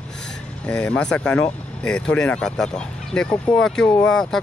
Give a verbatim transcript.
えー、まさかの、えー、取れなかったと。で、ここは今日は